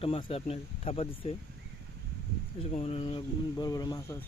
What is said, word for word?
একটা মাছে আপনার থাপা দিচ্ছে, এরকম বড় বড় মাছ আছে।